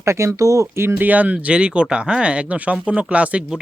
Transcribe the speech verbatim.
এটা কিন্তু ইন্ডিয়ান জেরিকোটা, হ্যাঁ একদম সম্পূর্ণ ক্লাসিক বুট।